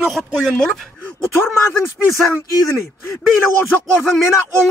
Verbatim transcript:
Nokot koyun olup, kuturmadın spisanın idini. Beyle olsak orsan mena